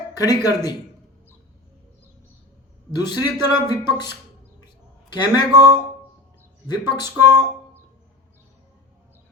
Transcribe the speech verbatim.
खड़ी कर दी। दूसरी तरफ विपक्ष खेमे को विपक्ष को